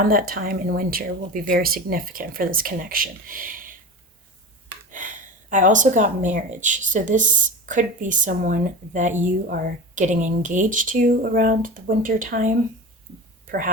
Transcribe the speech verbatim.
that time in winter will be very significant for this connection. I also got marriage. So this could be someone that you are getting engaged to around the winter time.